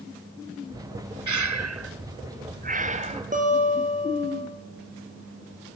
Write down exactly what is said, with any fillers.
(no speech)